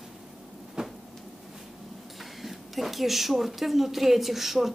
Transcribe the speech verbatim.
Такие шорты. Внутри этих шорт